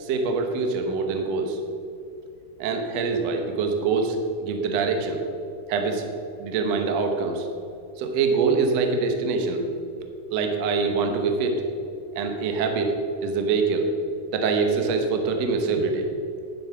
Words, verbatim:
shape our future more than goals. And here is why, because goals give the direction, habits determine the outcomes. So a goal is like a destination, like I want to be fit, and a habit is the vehicle that I exercise for thirty minutes every day.